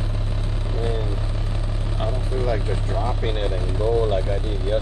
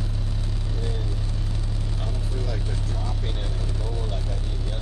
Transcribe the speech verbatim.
and I don't feel like just dropping it and go like I did yesterday.